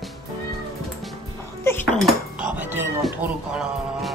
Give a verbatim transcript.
なんで人に食べてんの取るかな。